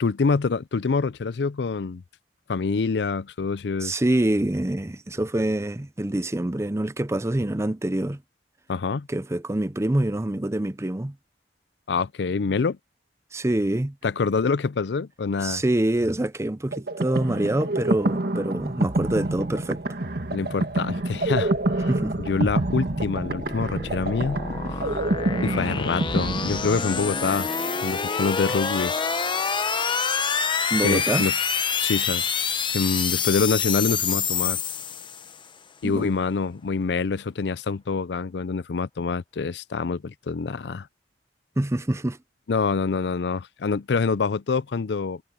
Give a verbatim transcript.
¿Tu última, tra- tu última borrachera ha sido con familia, socios? Sí, eh, eso fue el diciembre, no el que pasó, sino el anterior, Ajá. que fue con mi primo y unos amigos de mi primo. Ah, ok. ¿Melo? Sí, ¿Te acuerdas de lo que pasó o nada? sí, o sea, quedé un poquito mareado, pero, pero me acuerdo de todo perfecto. Lo importante. Yo la última, la última borrachera mía, y fue hace rato. Yo creo que fue en Bogotá, cuando fue con los de rugby. ¿En Que Bogotá? nos, sí, sabes, que mm, después de los nacionales nos fuimos a tomar. Y uy, No. mano, muy melo, eso tenía hasta un tobogán güey, donde fuimos a tomar, entonces estábamos vueltos nada. No, no, no, no, no. Ah, no, pero se nos bajó todo cuando